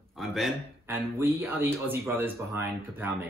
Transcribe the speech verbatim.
I'm Ben. And we are the Aussie brothers behind Kapow Mega.